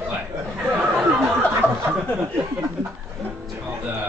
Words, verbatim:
play. It's called uh,